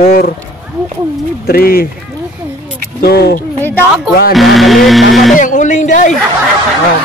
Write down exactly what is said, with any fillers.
four, three, two, one. Mali, mali ang uling day.